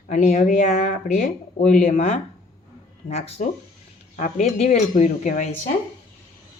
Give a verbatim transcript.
અને હવે આ આપણે ઓઇલ એમાં નાખશું. આપણે દિવેલ પૂર્યું કહેવાય છે.